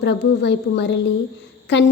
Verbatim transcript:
ప్రభు వైపు మరలి